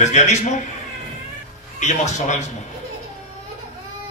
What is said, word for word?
Lesbianismo y homosexualismo.